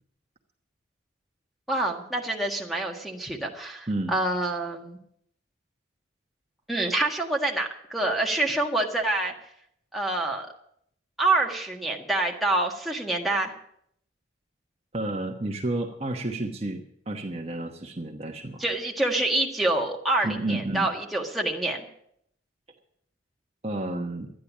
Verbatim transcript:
哇，那真的是蛮有兴趣的。嗯，嗯嗯，他生活在哪个？呃是生活在呃二十年代到四十年代，呃，你说二十世纪二十年代到四十年代是吗？就就是一九二嗯零年到嗯一九四零年。嗯，嗯。